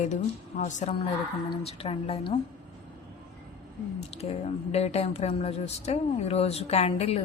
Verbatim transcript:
లేదు, అవసరం లేదు కింద నుంచి trend line. Okay, day time ఫ్రేమ్లో చూస్తే ఈరోజు క్యాండిల్